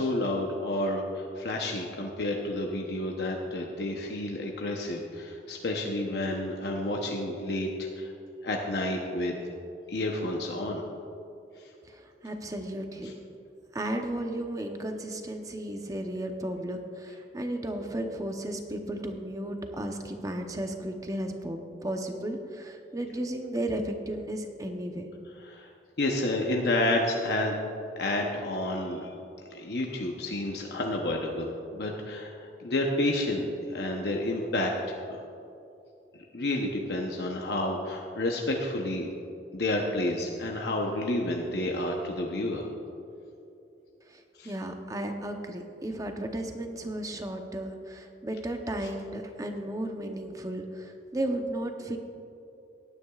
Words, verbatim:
so loud or flashy compared to the video that uh, they feel aggressive, especially when I'm watching late at night with earphones on. Absolutely. Ad volume inconsistency is a real problem and it often forces people to mute or skip ads as quickly as po- possible, reducing their effectiveness anyway. Yes, uh, in the ads, ad, ad on YouTube seems unavoidable, but their patience and their impact really depends on how respectfully they are placed and how relevant they are to the viewer. Yeah, I agree. If advertisements were shorter, better timed, and more meaningful, they would not feel